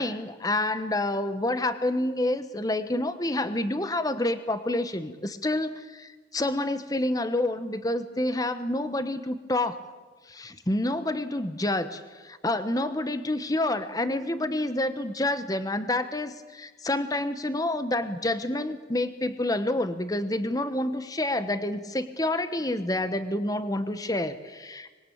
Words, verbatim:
And uh, what happening is, like, you know, we have we do have a great population still. Someone is feeling alone because they have nobody to talk, nobody to judge, uh, nobody to hear, and everybody is there to judge them. And that is sometimes, you know, that judgment make people alone because they do not want to share. That insecurity is there, that do not want to share.